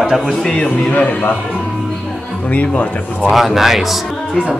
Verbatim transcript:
จากุซซี่ตรงนี้ด้วยเห็นปะตรงนี้บ่อจากุซซี่ว้า nice ที่สำ